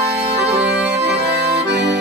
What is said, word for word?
(no speech)